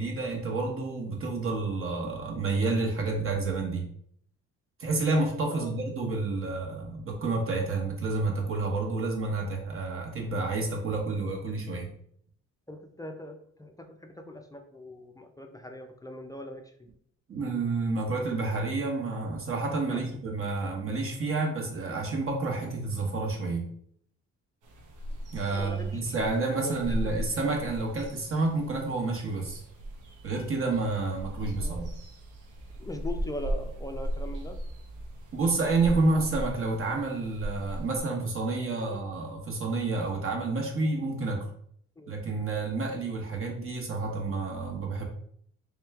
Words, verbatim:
جديدة انت برضو بتفضل آه، ميال للحاجات بتاعت زمان دي. تحس ان هي محتفظة برضو بال بالقيمة بتاعتها، انك لازم هتاكلها برضو، ولازم هت- هتبقى عايز تاكلها كل كل شوية. انت ت- ت- ت- تحب تاكل اسماك ومأكولات بحريه والكلام من ده ولا مالكش فيه؟ من المأكولات البحرية ما صراحة ماليش ما ماليش فيها، بس عشان بكره حتة الزفارة شوية. انا ما آه، بحبش بس يعني ده مثلا ال- الزفاره. السمك، انا لو كلت السمك ممكن اكله وهو مشوي بس، غير كده ما ماكلوش بصراحة. مش بلطي ولا ولا كلام من ده. بص، ايا يكن نوع السمك لو اتعمل آه، مثلا في صينيه في صينيه او اتعمل مشوي ممكن اكله، لكن المقلي والحاجات دي صراحه ما ما بحبش.